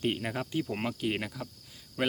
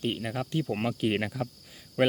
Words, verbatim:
ตินะครับที่ผมมากรีดนะครับเว